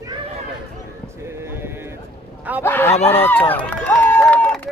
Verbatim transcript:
আবার আচ্ছা